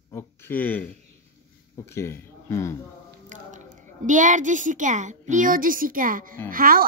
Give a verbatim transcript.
Okay. Okay. Hmm. Dear Jessica, Priyo hmm. Jessica, hmm. how